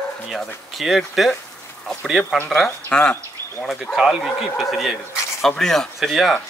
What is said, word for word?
நீ அதை கேட்டு அப்படியே பண்ற உனக்கு கால் வீக்கு இப்ப சரியாயிடுது அப்படியா சரியா